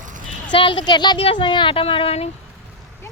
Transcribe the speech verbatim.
ચાલ તો કેટલા દિવસ અહીંયા આટા મારવાની?